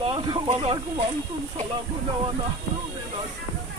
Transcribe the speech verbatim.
Malakum antum salamun wa nahnu